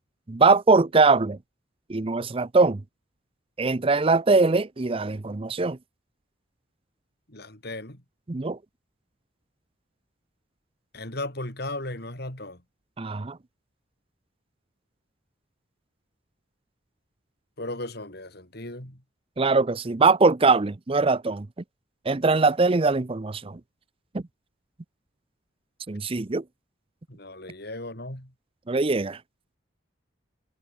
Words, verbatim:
Va por cable y no es ratón. Entra en la tele y da la información. La antena. No. Entra por cable y no es ratón. Ajá. Pero que eso no tiene sentido. Claro que sí. Va por cable, no es ratón. Entra en la tele y da la información. Sencillo. No le llego, ¿no? No le llega.